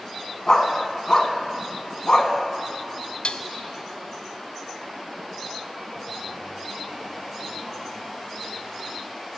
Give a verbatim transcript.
(no speech)